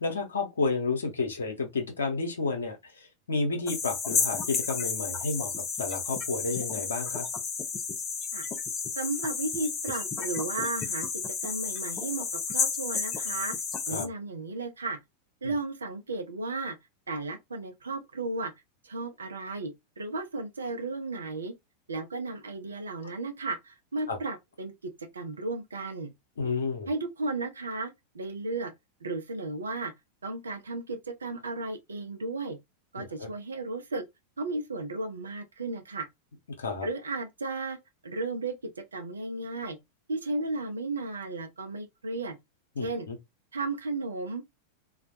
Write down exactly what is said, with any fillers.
แล้วถ้าครอบครัวยังรู้สึกเฉยๆกับกิจกรรมที่ชวนเนี่ยมีวิธีปรับหรือหากิจกรรมใหม่ๆให้เหมาะกับแต่ละครอบครัวได้ยังไงบ้างครับค่ะสำหรับวิธีปรับหรือว่าหากิจกรรมใหม่ๆให้เหมาะกับครอบครัวนะคะคแนะรับนำอย่างนี้เลยค่ะลองสังเกตว่าแต่ละคนในครอบครัวชอบอะไรหรือว่าสนใจเรื่องไหนแล้วก็นำไอเดียเหล่านั้นนะคะมาครับปรับเป็นกิจกรรมร่วมกันอืมให้ทุกคนนะคะได้เลือกหรือเสนอว่าต้องการทำกิจกรรมอะไรเองด้วยก็จะนะครับช่วยให้รู้สึกเขามีส่วนร่วมมากขึ้นนะคะ หรือครับอาจจะเริ่มด้วยกิจกรรมง่ายๆที่ใช้เวลาไม่นานแล้วก็ไม่เครียด เช่นอือฮึทำขนม